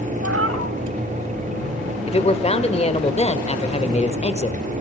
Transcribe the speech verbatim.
If it were found in the animal den after having made its exit,